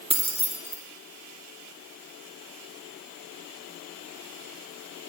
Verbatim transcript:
(no speech)